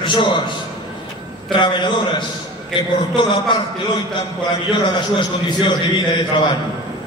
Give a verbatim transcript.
Persoas traballadoras que por toda parte loitan pola millora das súas condicións de vida e de traballo.